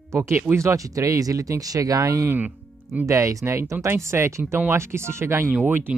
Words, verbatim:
Porque o slot três ele tem que chegar em, em dez, né? Então tá em sete. Então eu acho que se chegar em oito,